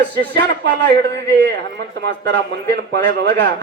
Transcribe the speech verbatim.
ಶಿಷ್ಯನ ಪಾಲ ಹಿಡಿದಿದೆ ಹನುಮಂತ ಮಾಸ್ತರ ಮುಂದಿನ ಪಳೆದೊಳಗ